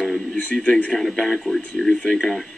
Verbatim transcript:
Um, you see things kind of backwards. You're going to think, uh,